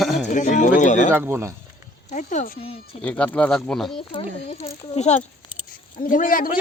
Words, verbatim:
রাখবো না, তাই তো এই কাতলা রাখবো না।